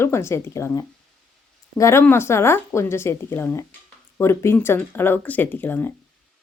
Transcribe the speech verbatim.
கொஞ்சம் சேர்த்திக்கலாங்க. கரம் மசாலா கொஞ்சம் சேர்த்திக்கலாங்க, ஒரு பிஞ்ச் அளவுக்கு சேர்த்திக்கலாங்க.